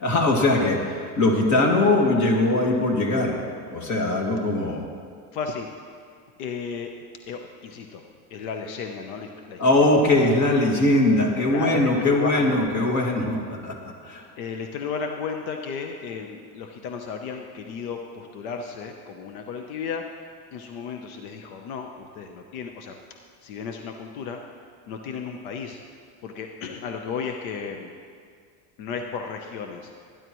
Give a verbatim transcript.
Ah, o sea que lo gitano llegó ahí por llegar, o sea, algo como... Fue así. Eh, yo insisto, es la leyenda, ¿no? La, la Ah, ok, es la leyenda, qué Claro, la bueno, qué leyenda urbana. bueno, qué bueno. Eh, la historia urbana cuenta que eh, los gitanos habrían querido postularse como una colectividad. En su momento se les dijo, no, ustedes no tienen, o sea, si bien es una cultura, no tienen un país. Porque a lo que voy es que no es por regiones.